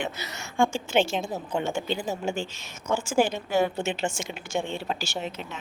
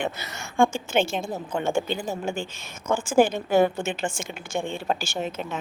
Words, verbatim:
അപ്പോൾ ഇത്രയൊക്കെയാണ് നമുക്കുള്ളത്. പിന്നെ നമ്മളിത് കുറച്ച് നേരം പുതിയ ഡ്രസ്സൊക്കെ ഇട്ടിട്ട് ചെറിയൊരു പട്ടി ഷോയൊക്കെ ഉണ്ടായിരുന്നു.